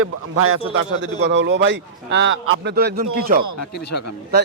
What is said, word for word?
ভাই আছে তার সাথে একটু কথা বলবো। ভাই আপনি তো একজন কৃষক? কৃষক আমি। তাই